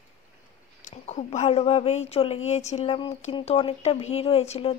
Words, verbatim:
খুব ভালোভাবেই চলে গিয়েছিলাম, কিন্তু অনেকটা ভিড় হয়েছিল